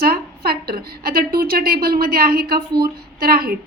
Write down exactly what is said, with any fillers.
चा फॅक्टर. आता टूच्या टेबलमध्ये आहे का फोर, तर आहे.